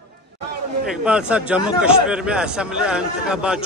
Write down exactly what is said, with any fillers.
इकबाल साहब, जम्मू कश्मीर में असेंबली इंतखाबात